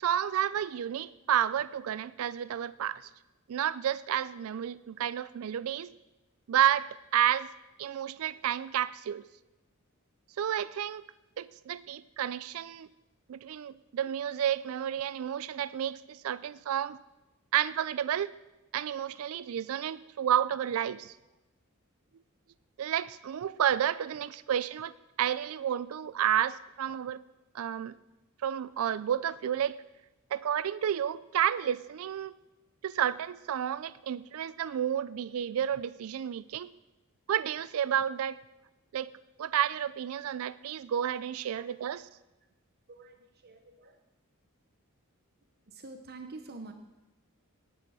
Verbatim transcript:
Songs have a unique power to connect us with our past, not just as memo- kind of melodies, but as emotional time capsules. So I think it's the deep connection between the music, memory, and emotion that makes the certain songs unforgettable and emotionally resonant throughout our lives. Let's move further to the next question, what I really want to ask from our um, from all both of you. Like, according to you, can listening to certain song it influence the mood, behavior, or decision making? What do you say about that? Like, what are your opinions on that? Please go ahead and share with us. So thank you so much.